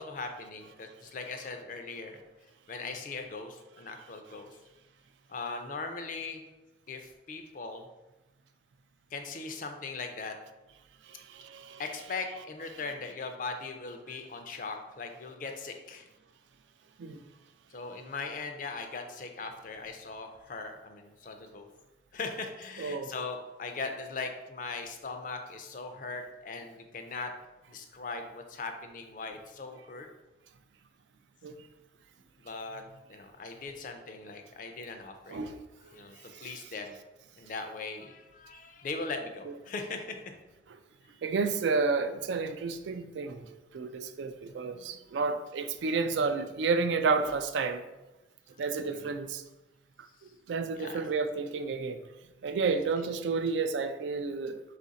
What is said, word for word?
also happening that just like I said earlier, when I see a ghost, an actual ghost, uh, normally if people can see something like that, expect in return that your body will be on shock, like you'll get sick. Mm. So in my end, yeah, I got sick after I saw her. I mean, saw the ghost. Oh. So I get this like my stomach is so hurt, and you cannot describe what's happening, why it's so hurt. Mm. But you know, I did something like I did an offering, you know, to please them, and that way they will let me go. I guess uh, it's an interesting thing to discuss because not experience or hearing it out first time. There's a difference. There's a different Yeah. way of thinking again. And yeah, in terms of story, yes, I feel